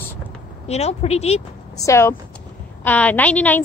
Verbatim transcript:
you know, pretty deep. So uh, ninety-nine